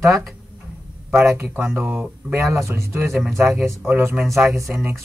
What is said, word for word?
tag para que cuando vean las solicitudes de mensajes o los mensajes en